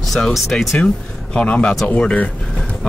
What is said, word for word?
So stay tuned. Hold on, I'm about to order